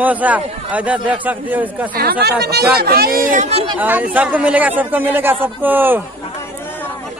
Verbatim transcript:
समोसा इधर देख सकते हो, इसका समोसा का चटनी सबको मिलेगा, सबको मिलेगा सबको।